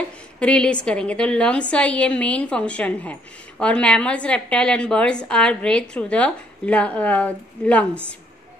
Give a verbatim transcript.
Release करेंगे। तो lungs का ये मेन फंक्शन है। और mammals, reptile and birds are breathe through the lungs.